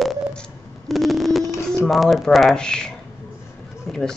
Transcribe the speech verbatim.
smaller brush, into a